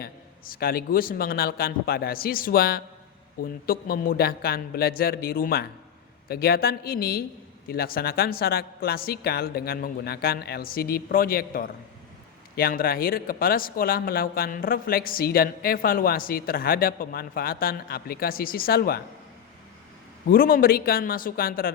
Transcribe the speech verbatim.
sekaligus mengenalkan pada siswa untuk memudahkan belajar di rumah. Kegiatan ini dilaksanakan secara klasikal dengan menggunakan L C D proyektor. Yang terakhir, kepala sekolah melakukan refleksi dan evaluasi terhadap pemanfaatan aplikasi Sisalwa. Guru memberikan masukan terhadap